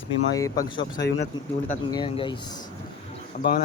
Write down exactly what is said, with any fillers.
May may pag-swap sa unit, unit natin ngayon guys. Abangan